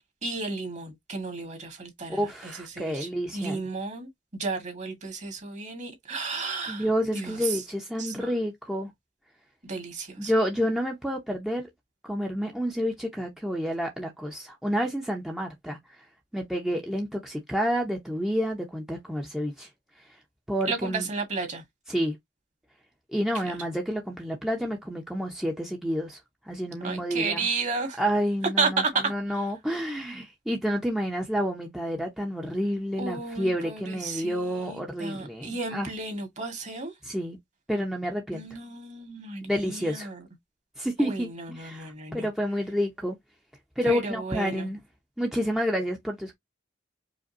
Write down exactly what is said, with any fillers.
Y el limón, que no le vaya a faltar a ese Uf, qué ceviche. delicia. Limón, ya revuelves eso bien y ¡ah! Dios, es que el Dios ceviche es tan santo, rico. delicioso. Yo, yo no me puedo perder comerme un ceviche cada que voy a la, a la costa. Una vez en Santa Marta me pegué la intoxicada de tu vida de cuenta de comer ceviche. Lo Porque compraste en la playa, sí, y no, claro. además de que lo compré en la playa, me comí como siete seguidos, así en un Ay, mismo día. querida. Ay, no, no, no, no, no. Y tú no te imaginas la vomitadera tan horrible, la Uy, fiebre que me dio, pobrecita. horrible. ¿Y en Ah, pleno paseo? sí, pero no me arrepiento. No, Delicioso. María. Uy, Sí, no, no, no, no, pero no. fue muy rico. Pero Pero bueno, bueno, Karen, muchísimas gracias por tus